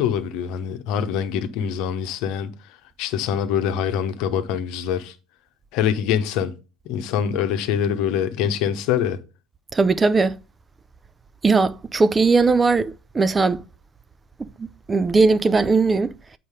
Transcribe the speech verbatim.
olabiliyor. Hani harbiden gelip imzanı isteyen, işte sana böyle hayranlıkla bakan yüzler. Hele ki gençsen. İnsan öyle şeyleri böyle gençken ister ya. Tabii tabii. Ya çok iyi yanı var. Mesela diyelim ki ben ünlüyüm.